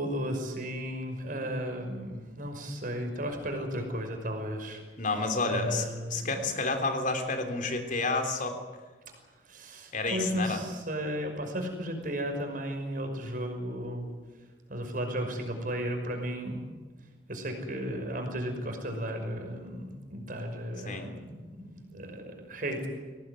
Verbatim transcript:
Ou assim, uh, não sei, estava à espera de outra coisa, talvez. Não, mas olha, uh, se, se, se calhar estavas à espera de um G T A, só que era isso, não era? Não sei, pá, sabes que o G T A também é outro jogo, estás a falar de jogos single player, para mim, eu sei que há muita gente que gosta de dar, dar uh, hate